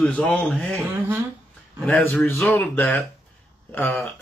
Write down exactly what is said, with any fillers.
his own hands. Mm-hmm. And as a result of that, uh,